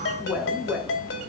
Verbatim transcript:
Well, well.